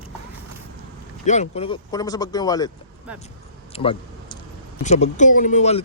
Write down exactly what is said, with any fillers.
Yan, kunin mo sa bag ko yung wallet. Bag. Bag. Sa bag ko, kunin mo yung wallet.